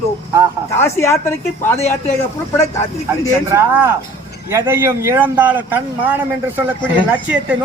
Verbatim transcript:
காசி யாத்திரைக்கு பாத யாத்திரையாக புறப்பட காத்திருக்கின்றேன். எதையும் இழந்தாலும் தன் மானம் என்று சொல்லக்கூடிய லட்சியத்தை